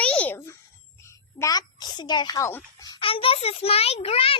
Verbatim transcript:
Eve. That's their home. And this is my grand